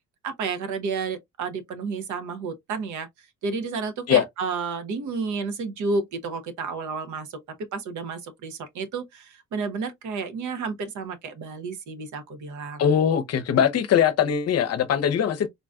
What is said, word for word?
Apa ya, karena dia, eee, dipenuhi sama hutan ya, jadi di sana tuh kayak, Iya. eee, dingin, sejuk gitu kalau kita awal-awal masuk. Tapi pas udah masuk resort-nya itu bener-bener kayaknya hampir sama kayak Bali sih bisa aku bilang. Oh, oke oke. Berarti kelihatan ini ya, ada pantai juga nggak sih?